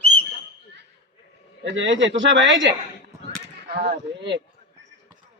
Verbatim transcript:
এই যে এই যে তুষার ভাই এই যে আরে